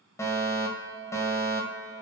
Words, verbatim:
(no speech)